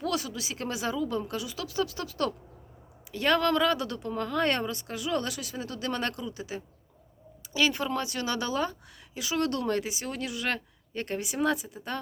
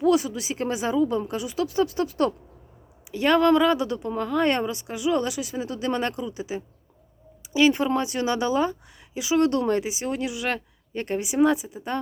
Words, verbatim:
посуду, скільки ми зарубимо. Кажу, стоп, стоп, стоп, стоп. Я вам рада допомагаю, я вам розкажу, але щось ви не туди мене крутите. Я інформацію надала. І що ви думаєте, сьогодні ж вже, яке, вісімнадцяте, так?